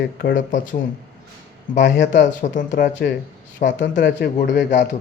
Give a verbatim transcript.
कड पचवून बाह्यता स्वतंत्राचे स्वातंत्र्याचे गोडवे गात होते.